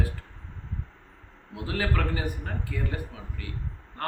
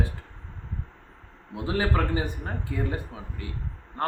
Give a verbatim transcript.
ಮೊದಲನೇ ಪ್ರೆಗ್ನೆನ್ಸಿನ ಕೇರ್ಲೆಸ್ ಮಾಡಬೇಡಿ.